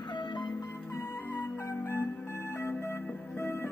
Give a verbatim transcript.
(no speech)